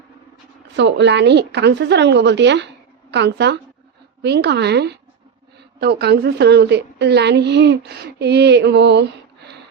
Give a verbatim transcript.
सो लानी कांसा सरण को बोलती है कांसा, विंग कहाँ है, तो कांसा सरण बोलती है। लानी ये वो